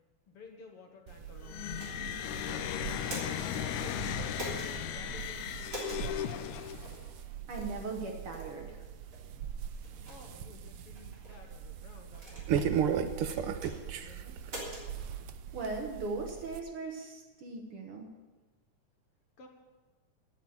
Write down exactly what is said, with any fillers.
Bring your water tank along. I never get tired. Make it more like the fudge. Well, those stairs were steep, you know. Come.